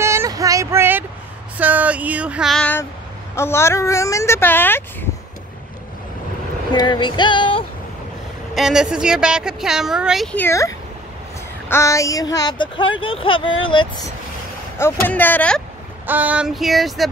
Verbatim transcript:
Hybrid, so you have a lot of room in the back. Here we go. And this is your backup camera right here. Uh, you have the cargo cover. Let's open that up. Um, here's the